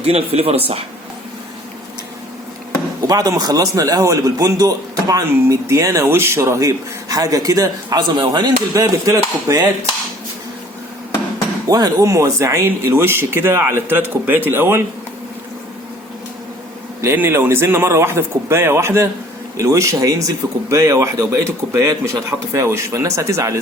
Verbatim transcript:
ادينا الفليفر الصح. وبعد ما خلصنا القهوه اللي بالبندق طبعا مديانا وش رهيب، حاجه كده عظمه. وهننزل بقى بالثلاث كوبايات وهنقوم موزعين الوش كده على الثلاث كوبايات الاول، لان لو نزلنا مره واحده في كوبايه واحده الوش هينزل في كوبايه واحده وبقيه الكوبايات مش هتحط فيها وش، فالناس هتزعل.